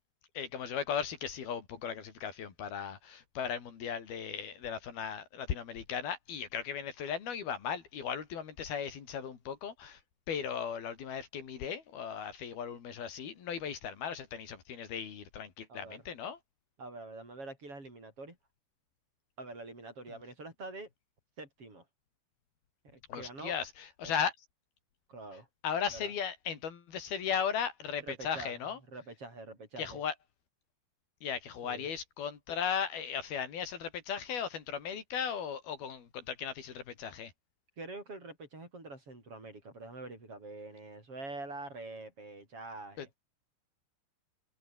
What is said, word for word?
Eh, como sigo a Ecuador, sí que sigo un poco la clasificación para, para el Mundial de, de la zona latinoamericana. Y yo creo que Venezuela no iba mal. Igual últimamente se ha deshinchado un poco, pero la última vez que miré, o hace igual un mes o así, no ibais tan mal. O sea, tenéis opciones de ir A ver, tranquilamente, ¿no? a ver, a ver, dame a ver aquí las eliminatorias. A ver, la eliminatoria. Venezuela está de séptimo. El que ganó, Hostias. O sea, claro, ahora verá. sería, entonces sería ahora repechaje, Repechaje, ¿no? repechaje, Que repechaje. jugar, ya, que Sí. jugaríais contra eh, Oceanía es el repechaje o Centroamérica o, o con, contra quién hacéis el repechaje. Creo que el repechaje es contra Centroamérica, pero déjame verificar. Venezuela, repechaje.